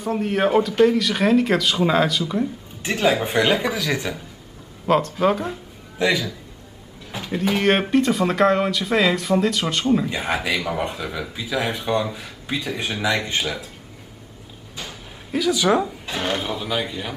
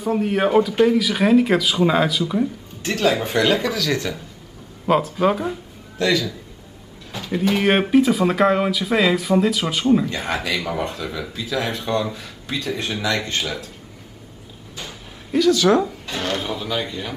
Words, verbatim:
van die uh, orthopedische gehandicapte schoenen uitzoeken? Dit lijkt me veel lekkerder zitten. Wat? Welke? Deze. Ja, die uh, Pieter van de K R O N C V heeft van dit soort schoenen. Ja, nee, maar wacht even. Pieter heeft gewoon... Pieter is een Nike-sled. Is het zo? Ja, hij heeft altijd Nike, ja.